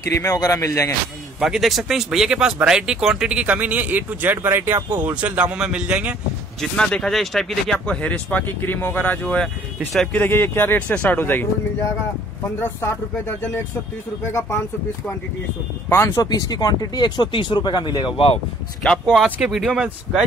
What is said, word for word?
क्रीमें वगैरह मिल जाएंगे। बाकी देख सकते हैं इस भैया के पास वैरायटी क्वांटिटी की कमी नहीं है, ए टू जेड वैरायटी आपको होलसेल दामों में मिल जाएंगे। जितना देखा जाए इस टाइप की देखिए आपको हेयर स्पा की क्रीम वगैरह जो है इस टाइप की देखिए ये क्या रेट से स्टार्ट हो जाएगी? मिल जाएगा पंद्रह सौ साठ रूपये दर्जन, एक सौ तीस रूपये का पाँच सौ पीस क्वांटिटी, पाँच सौ पीस की क्वांटिटी एक सौ तीस रूपये का मिलेगा। वाह, आपको आज के वीडियो में